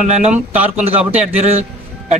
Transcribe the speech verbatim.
torque ఉంది కాబట్టి at the